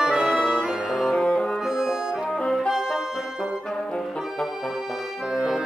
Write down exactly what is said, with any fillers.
(no speech)